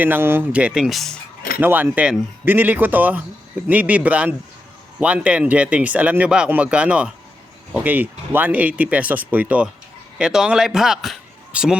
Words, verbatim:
ng jettings na one ten. Binili ko to, Navy brand, one ten jettings. Alam nyo ba kung magkano? Okay, one eighty pesos po ito. Ito ang life hack. Gusto mo